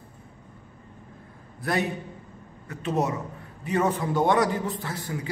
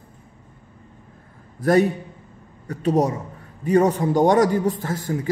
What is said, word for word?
زي الطباره. دي راسها مدوره، دي بص تحس ان